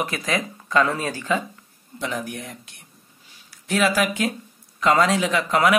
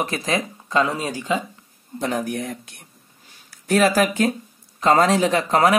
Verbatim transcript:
के तहत कानूनी अधिकार बना दिया है आपके। फिर आता है आपके कमाने लगा। कमाना